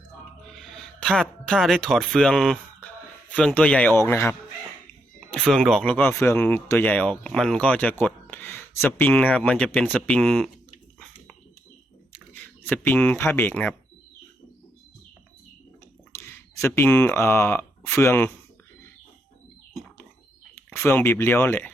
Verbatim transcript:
ถ้าถ้าได้ถอดเฟืองเฟืองตัวใหญ่ออกนะครับเฟืองดอกแล้วก็เฟืองตัวใหญ่ออกมันก็จะกดสปริงนะครับมันจะเป็นสปริงสปริงผ้าเบรกนะครับสปริงเอ่อเฟืองเฟืองบีบเลี้ยวแหละ